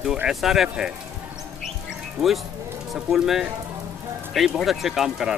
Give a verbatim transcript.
जो S R F है वो इस स्कूल में कई बहुत अच्छे काम करा